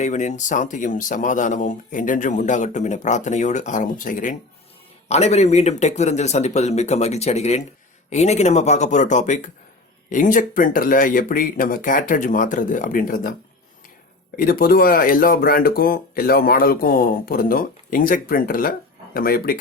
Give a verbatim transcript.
இறைவனின் சாந்தியும் சமாதானமும் என்றென்றும் உண்டாகட்டும் என பிரார்த்தனையோடு ஆரம்பம் செய்கிறேன். அனைவரையும் மீண்டும் டெக் விருந்தில் சந்திப்பதில் மிக்க மகிழ்ச்சி அடைகிறேன். இன்னைக்கு நம்ம பார்க்க போகிற டாபிக் இங்க்ஜெட் பிரிண்டரில் எப்படி நம்ம கேட்ரேஜ் மாற்றுறது அப்படின்றது தான். இது பொதுவாக எல்லா பிராண்டுக்கும் எல்லா மாடலுக்கும் பொருந்தும். இங்க்ஜெட் பிரிண்டரில் நம்ம எப்படி